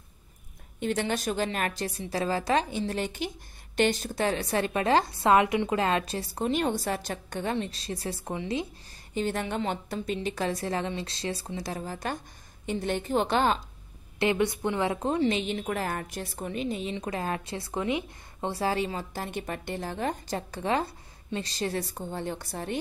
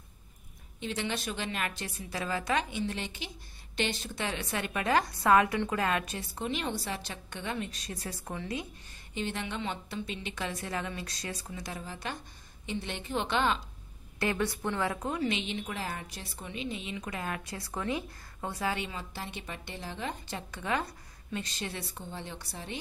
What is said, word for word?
ఈ విధంగా షుగర్ని యాడ్ చేసిన తర్వాత ఇందులోకి టేస్ట్కి సరిపడా సాల్ట్ని కూడా యాడ్ చేసుకొని ఒకసారి చక్కగా మిక్స్ చేసేసుకోండి. ఈ విధంగా మొత్తం పిండి కలిసేలాగా మిక్స్ చేసుకున్న తర్వాత ఇందులోకి ఒక టేబుల్ స్పూన్ వరకు నెయ్యిని కూడా యాడ్ చేసుకోండి. నెయ్యిని కూడా యాడ్ చేసుకొని ఒకసారి మొత్తానికి పట్టేలాగా చక్కగా మిక్స్ చేసేసుకోవాలి ఒకసారి.